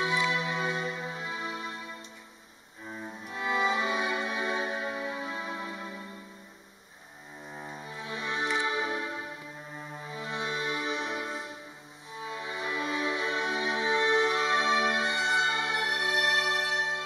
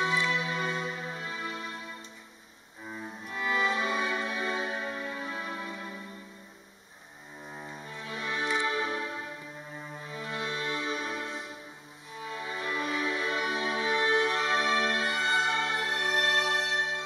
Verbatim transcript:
(no speech)